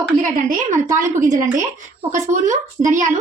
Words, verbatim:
ఉల్లిగడ్డ అండి, మన తాలింపు గింజలు అండి, ఒక స్పూను ధనియాలు,